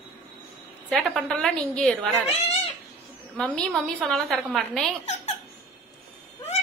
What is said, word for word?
சேட்டை பண்றல நீ இங்கே வராத. மம்மி மம்மி சொன்னாலும் திறக்க மாட்டேனே.